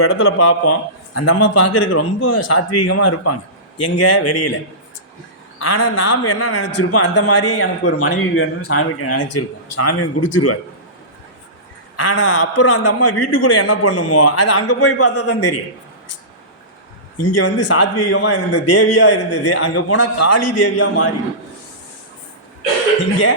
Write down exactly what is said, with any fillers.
இடத்துல பார்ப்போம், அந்த அம்மா பார்க்குறதுக்கு ரொம்ப சாத்வீகமாக இருப்பாங்க எங்கே வெளியில். ஆனால் நாம் என்ன நினச்சிருப்போம், அந்த மாதிரியே எனக்கு ஒரு மனைவி வேணும்னு சாமிகிட்ட நினச்சிருப்போம். சாமி கொடுத்துருவார். ஆனால் அப்புறம் அந்த அம்மா வீட்டுக்குள்ளே என்ன பண்ணுமோ அது அங்கே போய் பார்த்தா தான் தெரியும். இங்கே வந்து சாத்வீகமாக இருந்த தேவியாக இருந்தது, அங்கே போனால் காளி தேவியாக மாறிடும். இங்கே